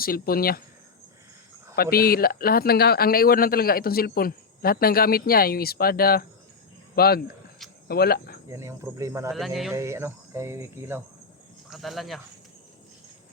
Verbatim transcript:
cellphone niya. Pati la lahat ng ang naiwan lang talaga itong cellphone. Lahat ng gamit niya, yung espada, bag, nawala. Yan yung problema natin kay ano, kay Kilaw. Pakadala niya.